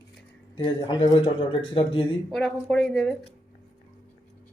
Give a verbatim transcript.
ঠিক আছে, হালকা করে চকলেট সিরাপ দিয়ে দিই, ওরকম করেই দেবে।